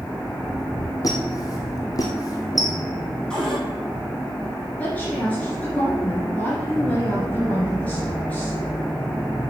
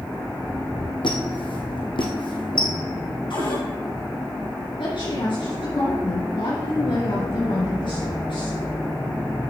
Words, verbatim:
Then she asked the gardener why he lay out there under the stairs.